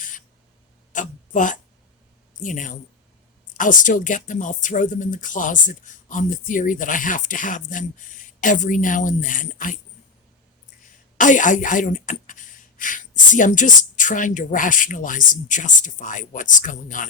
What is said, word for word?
Uh, but, you know, I'll still get them. I'll throw them in the closet on the theory that I have to have them every now and then. I, I, I, I don't, see, I'm just trying to rationalize and justify what's going on.